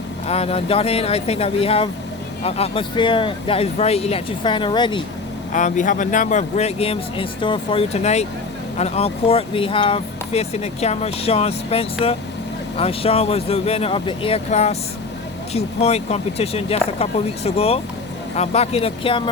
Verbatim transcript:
And on that end, I think that we have an atmosphere that is very electrifying already. Um, we have a number of great games in store for you tonight. And on court, we have facing the camera Sean Spencer. And Sean was the winner of the A-Class Q-Point competition just a couple weeks ago. And back in the camera,